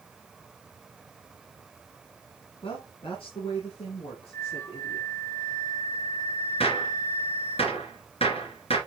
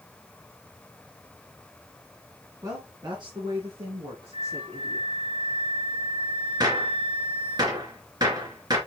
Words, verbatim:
Well, that's the way the thing works, said Idiot.